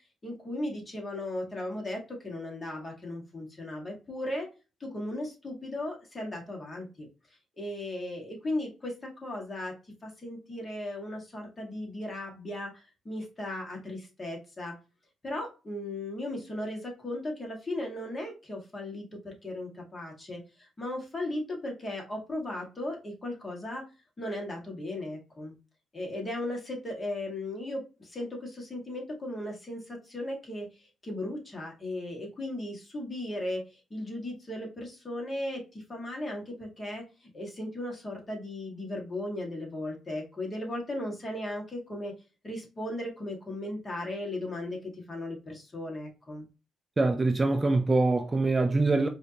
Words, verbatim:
in cui mi dicevano: "Te l'avevamo detto che non andava, che non funzionava, eppure tu come uno stupido sei andato avanti". Ehm, e quindi questa cosa ti fa sentire una sorta di di rabbia mista a tristezza. Però, mhmm, io mi sono resa conto che alla fine non è che ho fallito perché ero incapace, ma ho fallito perché ho provato e qualcosa non è andato bene, ecco. E ed è una set ehm, io sento questo sentimento come una sensazione che che brucia, e e quindi subire il giudizio delle persone ti fa male anche perché, ehm, senti una sorta di di vergogna delle volte, ecco, e delle volte non sai neanche come rispondere, come commentare le domande che ti fanno le persone, ecco. Certo, diciamo che è un po' come aggiungere l